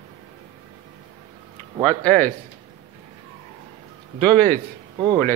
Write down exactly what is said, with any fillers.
What else? Doris. Oh, let's